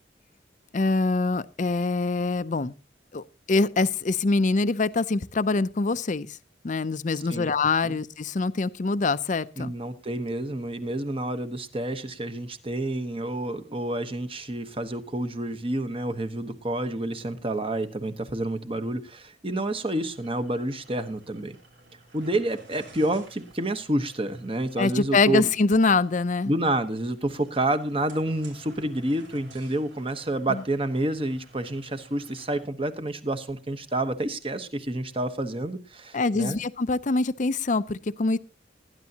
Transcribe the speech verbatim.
Hã, eh, bom, o e ess esse menino ele vai estar sempre trabalhando com vocês, né, nos mesmos Sim, sim. horários, isso não tem o que mudar, certo? Não tem mesmo, e mesmo na hora dos testes que a gente tem ou ou a gente fazer o code review, né, o review do código, ele sempre tá lá e também tá fazendo muito barulho. E não é só isso, né, o barulho externo também. O dele é é pior que porque me assusta, né, então É, às te vezes eu pega, tô assim, do nada, né. do nada, às vezes eu tô focado, do nada um super grito, entendeu, começa a Hum. bater na mesa e, tipo, a gente assusta e sai completamente do assunto que a gente estava, até esquece o que que a gente estava fazendo, É, né. desvia completamente a atenção, porque como